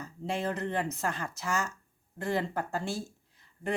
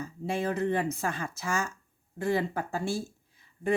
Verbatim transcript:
ในเรือนสหัชชะเรือนปัตตนิ